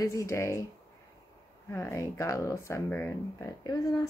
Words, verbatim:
Busy day. I got a little sunburn, but it was an awesome